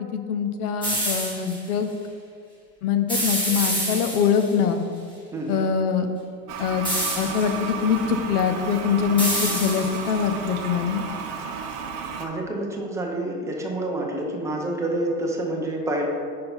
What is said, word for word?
की तुमच्या अ, जग म्हणतात ना, की माणसाला ओळखणं हं, अ, हं. अ, असं वाटतं की तुम्ही चुकलात किंवा तुमच्याकडून चूक झाली असं का वाटतं तुम्हाला? माझ्याकडनं चूक झाली याच्यामुळं वाटलं, की माझं हृदय तसं म्हणजे बाय